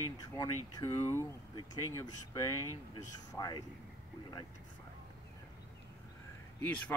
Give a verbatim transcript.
nineteen twenty-two, the King of Spain is fighting. We like to fight. He's fighting.